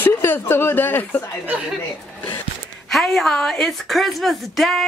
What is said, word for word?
She just threw that. Hey y'all, it's Christmas Day.